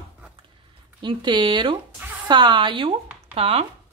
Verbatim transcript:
inteiro, saio, tá?